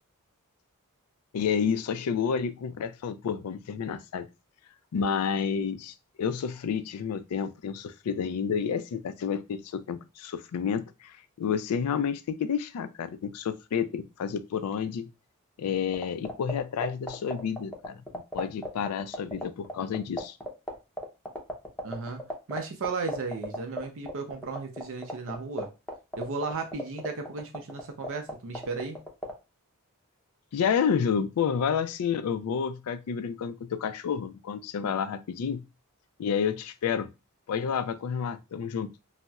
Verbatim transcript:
E aí só chegou ali concreto e falou, pô, vamos terminar, sabe? Mas eu sofri, tive meu tempo, tenho sofrido ainda, e é assim, cara, você vai ter seu tempo de sofrimento, e você realmente tem que deixar, cara, tem que sofrer, tem que fazer por onde, é, e correr atrás da sua vida, cara. Não pode parar a sua vida por causa disso. Aham. Mas te falar, Isaías, a minha mãe pediu pra eu comprar um refrigerante ali na rua. Eu vou lá rapidinho, daqui a pouco a gente continua essa conversa. Tu me espera aí? Já é, Ângelo, pô, vai lá sim, eu vou ficar aqui brincando com o teu cachorro, enquanto você vai lá rapidinho, e aí eu te espero. Pode ir lá, vai correndo lá, tamo junto.